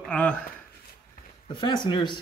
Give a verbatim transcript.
Uh, the fasteners